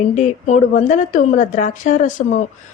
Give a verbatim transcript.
వెండి మూడు వందల తూముల ద్రాక్షారసము